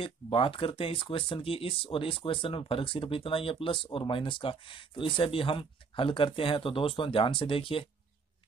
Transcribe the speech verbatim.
एक बात करते हैं इस क्वेश्चन की, इस और इस क्वेश्चन में फर्क सिर्फ इतना ही है प्लस और माइनस का, तो इसे भी हम हल करते हैं। तो दोस्तों ध्यान से देखिए,